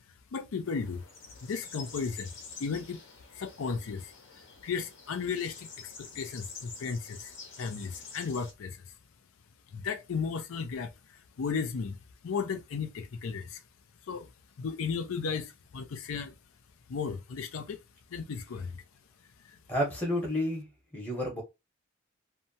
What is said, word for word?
But people do. This comparison, even if subconscious, creates unrealistic expectations in friendships, families, and workplaces. That emotional gap worries me more than any technical risk. So, do any of you guys want to share more on this topic? Then please go ahead. Absolutely, you were bo-